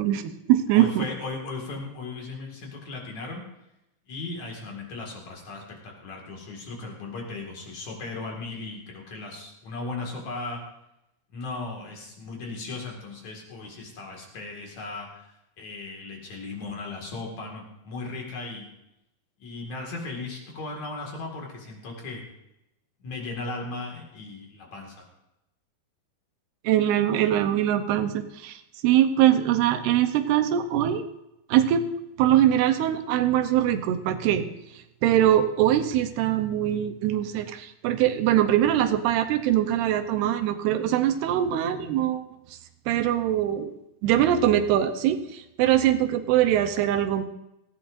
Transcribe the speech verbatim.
Hoy fue, hoy, hoy fue, hoy sí me siento que la atinaron. Y adicionalmente la sopa estaba espectacular. Yo soy, lo que vuelvo y te digo, soy sopero al mil y creo que las, una buena sopa no es muy deliciosa. Entonces hoy sí estaba espesa, eh, le eché limón a la sopa, ¿no? Muy rica y, y me hace feliz comer una buena sopa porque siento que me llena el alma y la panza. El, alma- el alma y la panza. Sí, pues, o sea, en este caso, hoy, es que por lo general son almuerzos ricos, ¿para qué? Pero hoy sí estaba muy, no sé, porque, bueno, primero la sopa de apio que nunca la había tomado y no creo, o sea, no estaba mal, no, pero ya me la tomé toda, ¿sí? Pero siento que podría ser algo